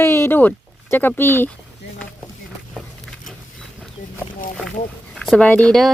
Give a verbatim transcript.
ดูดจักรปีสบายดีเด้อ